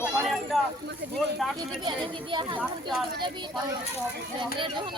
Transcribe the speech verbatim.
ওখানে একটা গোল দাগ রয়েছে।